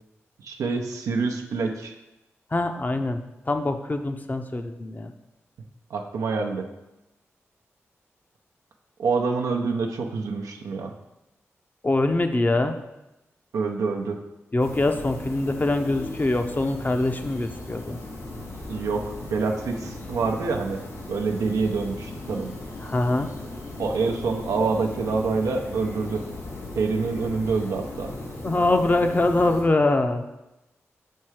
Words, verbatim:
Şey, Sirius Black Ha aynen. Tam bakıyordum sen söyledin ya. aklıma geldi. O adamın öldüğünde çok üzülmüştüm ya. O ölmedi ya. Öldü öldü. Yok ya son filmde falan gözüküyor. Yoksa onun kardeşi mi gözüküyordu? Yok, Bellatrix vardı ya hani. Öyle deliye dönmüştü tabii. Hı hı. O en son Avada Kedavra'yla öldürdü. Harry'nin önünde öldü hatta. Abrakadabra.